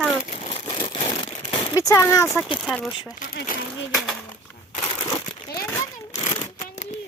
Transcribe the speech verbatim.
Tamam. Bir tane alsak yeter, boş ver. Aa, sen geliyorsun. Ben zaten ben yiyorum.